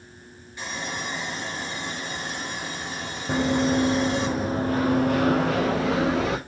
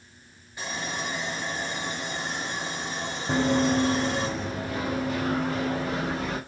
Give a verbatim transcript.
(no speech)